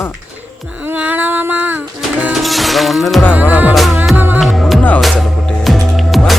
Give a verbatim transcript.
ஒன்றும் இல்லைடா, வாடா வாடா, ஒன்றும் அவசியம் இல்லை குட்டி.